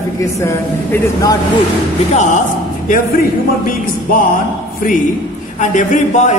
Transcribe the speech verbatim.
It is not good because every human being is born free and every boy